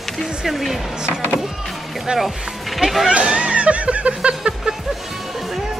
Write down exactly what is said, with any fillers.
This is going to be a struggle. Get that off. Hey,